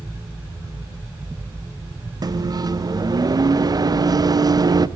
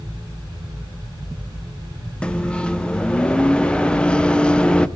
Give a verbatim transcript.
(no speech)